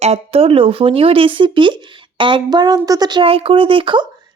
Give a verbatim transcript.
এত লোভনীয় রেসিপি একবার অন্তত ট্রাই করে দেখো।